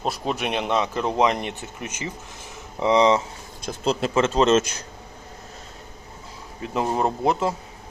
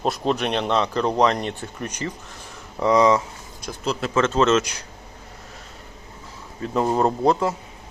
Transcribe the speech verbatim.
Пошкодження на керуванні цих ключів. Частотний перетворювач відновив роботу.